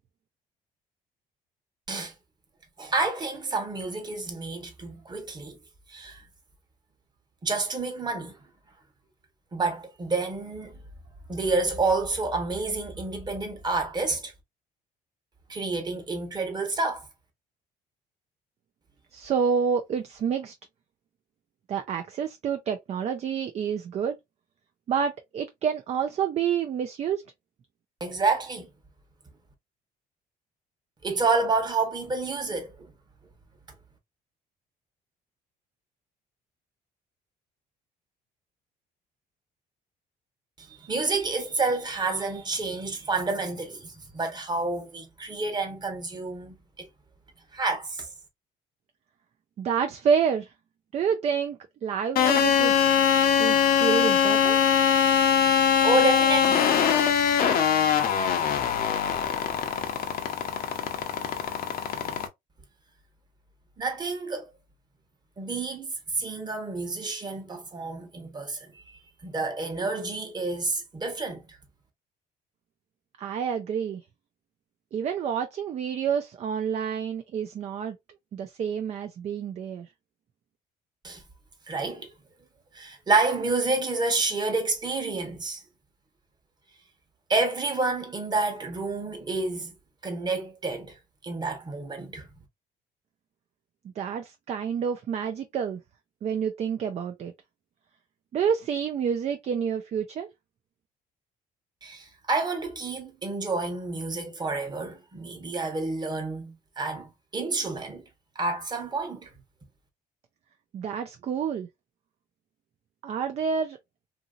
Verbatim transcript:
I think some music is made too quickly just to make money. But then there's also amazing independent artists creating incredible stuff. So it's mixed. The access to technology is good, but it can also be misused. Exactly. It's all about how people use it. Music itself hasn't changed fundamentally, but how we create and consume it has. That's fair. Do you think live music is, is still important? Oh, definitely. Nothing beats seeing a musician perform in person. The energy is different. I agree. Even watching videos online is not the same as being there. Right? Live music is a shared experience. Everyone in that room is connected in that moment. That's kind of magical when you think about it. Do you see music in your future? I want to keep enjoying music forever. Maybe I will learn an instrument at some point. That's cool. Are there